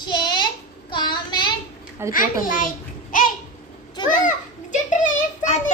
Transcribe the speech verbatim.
share comment and like